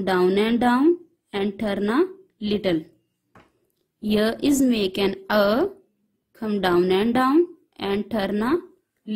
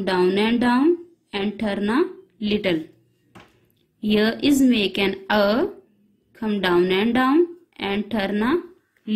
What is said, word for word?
down and down and turn a little. Here is make an A, come down and down and turn a